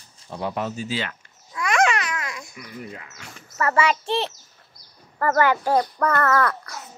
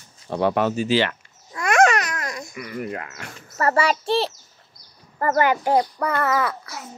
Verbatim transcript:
爸爸抱弟弟啊！啊！嗯呀！爸爸弟，爸爸别抱。